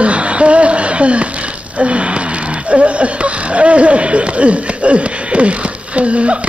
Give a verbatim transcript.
Uh, uh, uh, uh, uh, uh, uh, uh, uh.